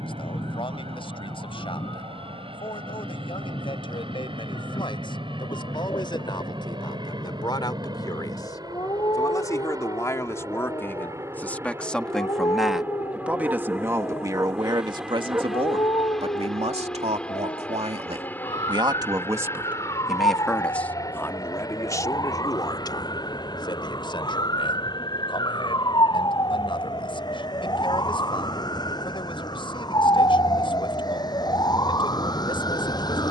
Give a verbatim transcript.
though, thronging the streets of Shopton. For though the young inventor had made many flights, there was always a novelty about them that brought out the curious. So unless he heard the wireless working and suspects something from that, he probably doesn't know that we are aware of his presence aboard. But we must talk more quietly. We ought to have whispered. He may have heard us. I'm ready as soon as you are, Tom, said the eccentric man. Come ahead. And another message, in care of his father, for there was a receiving station in the Swift home, and to whom this message was